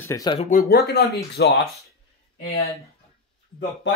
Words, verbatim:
So we're working on the exhaust, and the